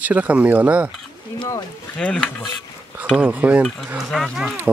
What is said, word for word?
چه رقم میانه؟ خیلی خوبه. خب خوبه.